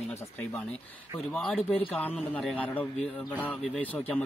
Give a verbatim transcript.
നിങ്ങൾ സബ്സ്ക്രൈബ് ആണ്. ഒരുപാട് പേര് കാണുന്നുണ്ടെന്ന് അറിയാം. കാരണം ഇവിടെ വിവേഴ്സ് നോക്കിയാൽ